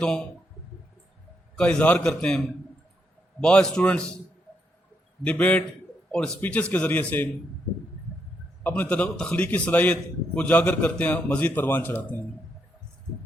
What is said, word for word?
का इजहार करते हैं। बाद स्टूडेंट्स डिबेट और स्पीचेस के ज़रिए से अपनी तख्लीकी सलाहियत को उजागर करते हैं, मज़ीद परवान चढ़ाते हैं।